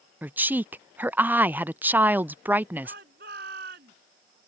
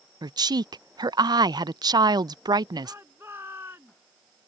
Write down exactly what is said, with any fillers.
Her cheek, her eye had a child's brightness.